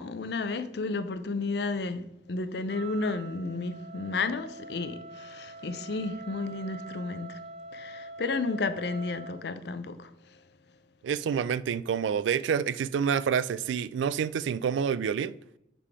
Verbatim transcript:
Una vez tuve la oportunidad de, de tener uno en mis manos y, y sí, muy lindo instrumento. Pero nunca aprendí a tocar tampoco. Es sumamente incómodo. De hecho, existe una frase, si no sientes incómodo el violín,